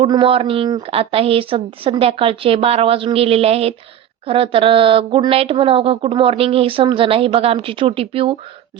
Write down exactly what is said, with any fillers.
Good morning. आता हे संध्याकाळचे बारा वाजून गेलेले आहेत. खरं तर गुड नाईट म्हणावं का गुड मॉर्निंग हे समज नाही. बघा आमची छोटी पिऊ